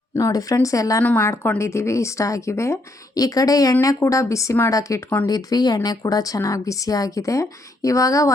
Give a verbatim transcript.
ನೋಡಿ ಫ್ರೆಂಡ್ಸ್ ಎಲ್ಲಾನು ಮಾಡ್ಕೊಂಡಿದ್ದೀವಿ, ಇಷ್ಟ ಆಗಿವೆ. ಈ ಕಡೆ ಎಣ್ಣೆ ಕೂಡ ಬಿಸಿ ಮಾಡೋಕೆ ಇಟ್ಕೊಂಡಿದ್ವಿ, ಎಣ್ಣೆ ಕೂಡ ಚೆನ್ನಾಗಿ ಬಿಸಿ ಆಗಿದೆ. ಇವಾಗ